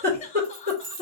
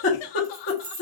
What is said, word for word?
(no speech)